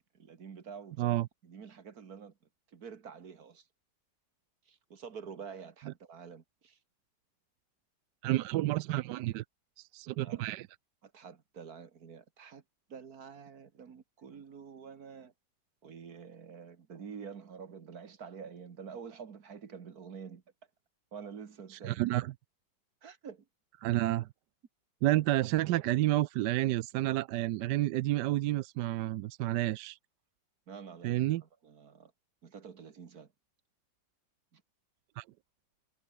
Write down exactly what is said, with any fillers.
القديم بتاعه بصراحة اه. دي من الحاجات اللي انا كبرت عليها اصلا. وصابر الرباعي اتحدى العالم. انا اول مره اسمع المغني ده، صابر رباعي ده. اتحدى العالم، اتحدى العالم كله وانا وياك. ده دي يا نهار ابيض، ده انا عشت عليها ايام. ده انا اول حب في حياتي كان بالاغنيه دي وانا لسه شاب. انا انا لا، انت شكلك قديم قوي في الاغاني، بس انا لا، يعني الاغاني القديمه قوي دي ما اسمع ما اسمعلهاش. لا انا على قديم. فاهمني. انا من ثلاثة وثلاثين سنه.